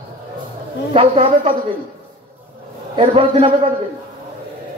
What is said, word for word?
কালকে হবে কতদিন, এরপর দিন হবে কতদিন?